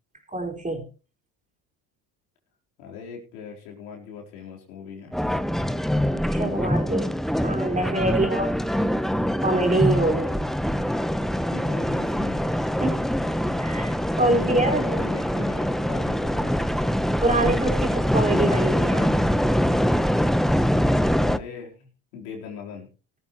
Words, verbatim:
कौन सी? अरे एक अक्षय कुमार की बहुत फेमस मूवी है। अक्षय कुमार की डेफिनेटली कॉमेडी ही होगा। कौन सी है? पुराने किसी कॉमेडी में। अरे दे दनादन।